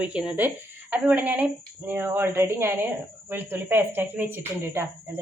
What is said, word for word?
ഒഴിക്കുന്നത്. അപ്പോൾ ഇവിടെ ഞാൻ ഓൾറെഡി ഞാൻ വെളുത്തുള്ളി പേസ്റ്റാക്കി വെച്ചിട്ടുണ്ട് കേട്ടോ.